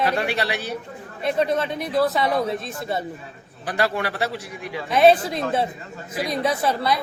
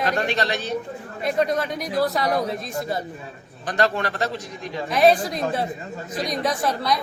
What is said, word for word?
ਕਦੋਂ ਦੀ ਗੱਲ ਹੈ ਜੀ ਇਹ? ਘੱਟੋ ਘੱਟ ਨਹੀਂ ਦੋ ਸਾਲ ਹੋ ਗਏ ਜੀ ਇਸ ਗੱਲ ਨੂੰ। ਬੰਦਾ ਕੌਣ ਹੈ ਪਤਾ ਕੁਝ ਜੀ ਦੀ? ਇਹ ਸੁਰਿੰਦਰ ਸੁਰਿੰਦਰ ਸ਼ਰਮਾ।